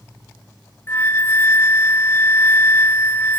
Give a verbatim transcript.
(no speech)